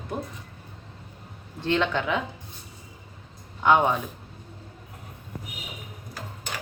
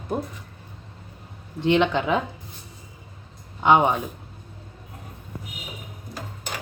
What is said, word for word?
జీలకర్ర, ఆవాలు.